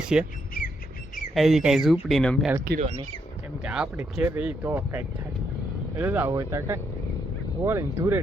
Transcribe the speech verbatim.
છે હજી કાંઈ ઝૂંપડીનો મેળ કર્યો નહીં, કેમ કે આપણે ઘેર રહી તો કાંઈક થાય રજા હોય તો કાંઈ વળીને ધૂરે